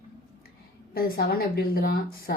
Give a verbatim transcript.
இப்போ செவன் எப்படி எழுதலாம்?